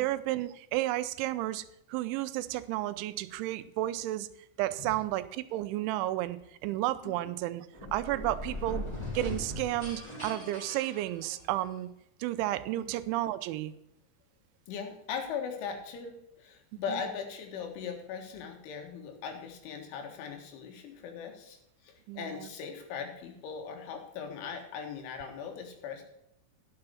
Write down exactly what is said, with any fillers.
There have been A I scammers who use this technology to create voices that sound like people you know and, and loved ones. And I've heard about people getting scammed out of their savings um, through that new technology. Yeah, I've heard of that too. But I bet you there'll be a person out there who understands how to find a solution for this and Yeah. safeguard people or help them. I, I mean, I don't know this person.